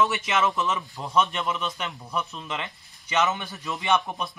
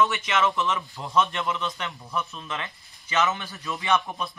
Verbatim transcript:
चारों कलर बहुत जबरदस्त है, बहुत सुंदर है। चारों में से जो भी आपको पसंद